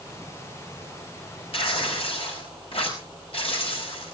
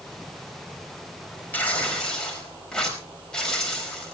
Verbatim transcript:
(no speech)